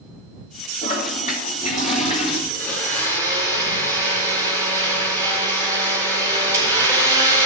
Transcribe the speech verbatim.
(no speech)